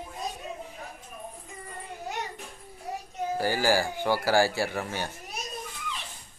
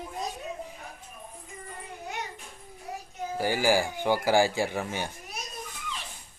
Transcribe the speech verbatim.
એટલે છોકરા અત્યારે રમે